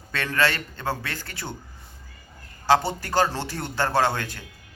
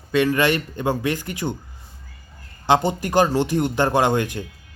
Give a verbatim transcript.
Pen drive এবং বেশ কিছু আপত্তিকর নথি উদ্ধার করা হয়েছে।